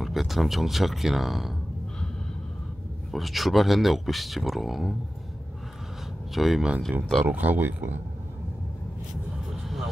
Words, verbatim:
베트남 정착기나 벌써 출발했네. 옥비씨 집으로 저희만 지금 따로 가고 있고요.